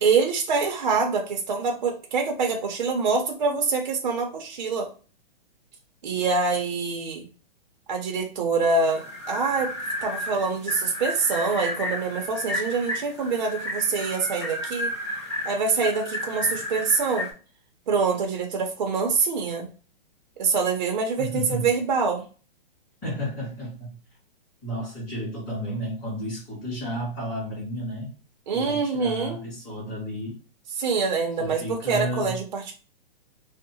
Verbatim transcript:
Ele está errado. A questão da. apo- Quer que eu pegue a apostila? Eu mostro pra você a questão na apostila. E aí a diretora, ah, tava falando de suspensão. Aí quando a minha mãe falou assim, a gente já não tinha combinado que você ia sair daqui, aí vai sair daqui com uma suspensão. Pronto, a diretora ficou mansinha. Eu só levei uma advertência verbal. Nossa, o diretor também, né? Quando escuta já a palavrinha, né? Que vai tirar a Uhum. pessoa dali, Sim, ainda já mais porque era fica. colégio particular.